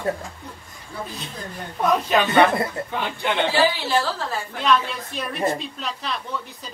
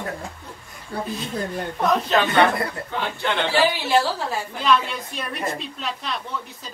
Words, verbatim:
Me always hear rich people talk about this.